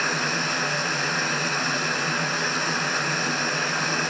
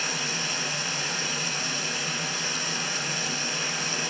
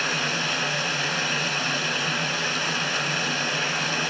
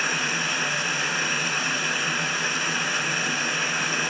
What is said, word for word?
(no speech)